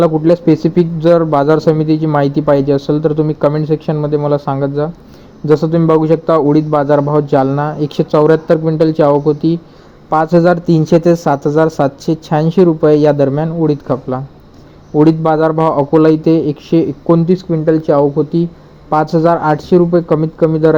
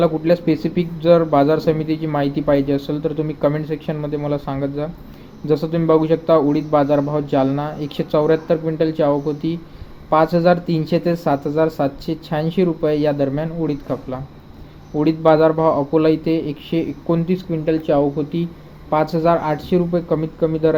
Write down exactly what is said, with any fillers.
कुठल्या स्पेसिफिक जर बाजार समितीची माहिती पाहिजे असेल तर तुम्ही कमेंट सेक्शनमध्ये मला सांगत जा. जसं तुम्ही बघू शकता उडीद बाजारभाव जालना एकशे चौऱ्याहत्तर क्विंटलची आवक होती. पाच हजार तीनशे ते सात हजार सातशे शहाऐंशी रुपये या दरम्यान उडीद खपला. उडीद बाजारभाव अकोला इथे एकशे एकोणतीस क्विंटलची आवक होती. पाच हजार आठशे रुपये कमीत कमी दर